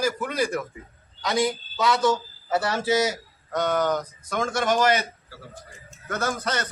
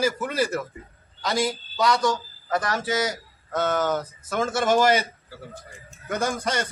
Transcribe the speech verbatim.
फुलून येते होती. आणि पाहतो आता आमचे सवंडकर भाऊ आहेत, कदम साहेब